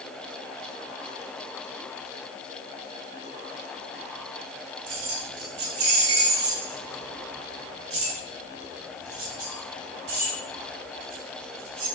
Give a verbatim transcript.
(no speech)